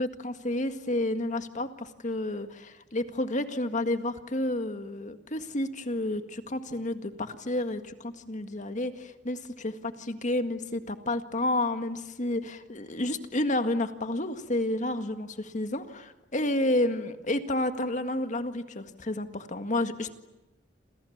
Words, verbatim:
peux te conseiller, c'est ne lâche pas parce que les progrès, tu ne vas les voir que, que si tu, tu continues de partir et tu continues d'y aller, même si tu es fatigué, même si tu n'as pas le temps, même si juste une heure, une heure par jour, c'est largement suffisant. Et, et t'as- t'as la, la- la nourriture, c'est très important. Moi, je,